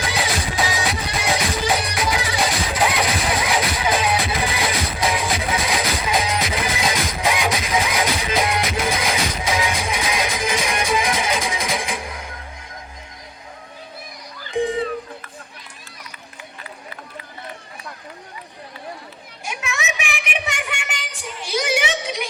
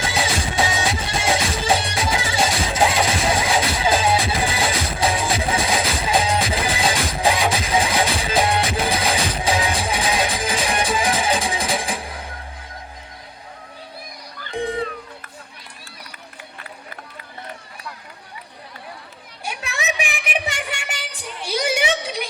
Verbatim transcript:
In power packed performance, you look